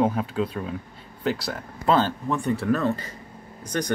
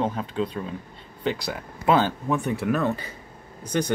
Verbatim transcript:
we'll have to go through and fix that. But one thing to note is this is